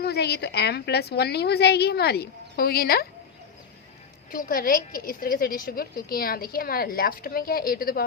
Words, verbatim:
हो जाएगी, तो m प्लस वन नहीं हो जाएगी हमारी, होगी ना। क्यों कर रहे हैं कि इस तरह से डिस्ट्रीब्यूट, क्योंकि यहाँ देखिए हमारा लेफ्ट में क्या है, ए टू द पावर